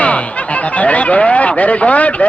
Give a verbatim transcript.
Very good very good.